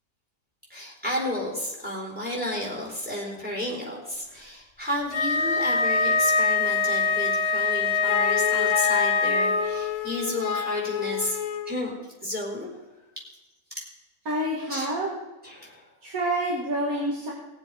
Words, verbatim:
Annuals, um, biennials, and perennials. Have you ever experimented with growing flowers outside their usual hardiness zone? I have tried growing